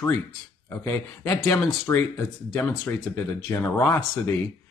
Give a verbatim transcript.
street. Okay, that demonstrate, it demonstrates a bit of generosity